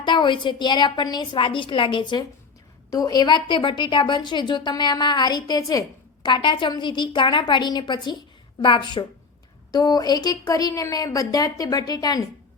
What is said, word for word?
હોય છે ત્યારે આપણને સ્વાદિષ્ટ લાગે છે. તો એવા જ તે બટેટા બનશે જો તમે આમાં આ રીતે છે કાંટા ચમચીથી કાણા પાડીને પછી બાફશો. તો એક એક કરીને મેં બધા જ તે બટેટાને